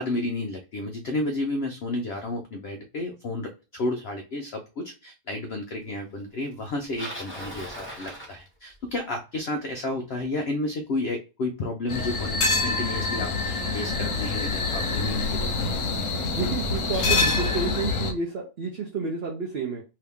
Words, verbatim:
मेरी नींद लगती है। मैं जितने बजे भी मैं सोने जा रहा हूँ अपने बेड पे फ़ोन र छोड़-छाड़ के सब कुछ, लाइट बंद करके, आँख बंद करके, वहाँ से एक घंटा मुझे ऐसा लगता है। तो क्या आपके साथ ऐसा होता है या इनमें से कोई एक कोई प्रॉब्लम है जो कॉन कंटीन्यूअसली आप फेस करते हैं अपनी नींद के दौरान? जी, इस चीज़ को आपने बिल्कुल सही कही कि ये सा ये चीज़ तो मेरे साथ भी सेम है।